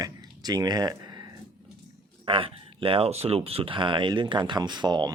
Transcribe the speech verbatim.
จริงไหมฮะอ่ะแล้วสรุปสุดท้ายเรื่องการทำฟอร์ม